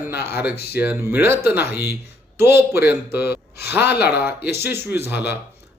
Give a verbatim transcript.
आरक्षण मिळत नाही तोपर्यंत हा लढा यशस्वी झाला